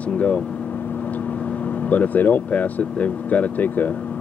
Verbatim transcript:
and go. But if they don't pass it, they've got to take a